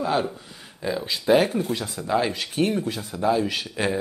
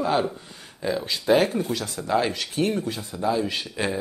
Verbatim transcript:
Claro, é, os técnicos da SEDAI, os químicos da SEDAI, os é,